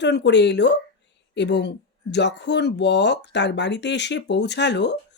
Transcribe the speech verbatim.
আক্রমণ করে এলো এবং যখন বক তার বাড়িতে এসে পৌঁছালো